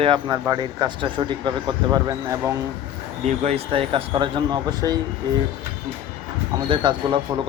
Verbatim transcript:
আপনার বাড়ির কাজটা সঠিকভাবে করতে পারবেন এবং দীর্ঘস্থায়ী কাজ করার জন্য অবশ্যই এই আমাদের কাজগুলো ফলো